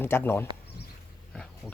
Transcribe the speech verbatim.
จัดนอนโอเค